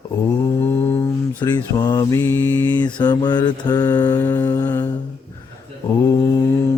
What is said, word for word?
Om Shri Swami Samarth. Om